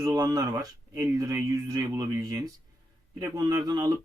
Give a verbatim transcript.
olanlar var. elli liraya yüz liraya bulabileceğiniz. Direkt onlardan alıp